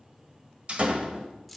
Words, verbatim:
(no speech)